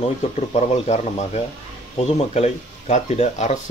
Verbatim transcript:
நோய் தொற்று பரவல் காரணமாக பொதுமக்களை காத்திட அரசு